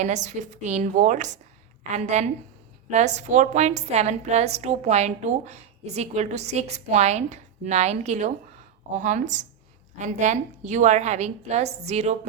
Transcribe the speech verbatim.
minus fifteen volts, and then plus four point seven plus two point two is equal to six point nine kilo ohms, and then you are having plus zero